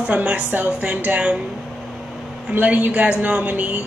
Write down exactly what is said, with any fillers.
from myself, and um, I'm letting you guys know I'm gonna need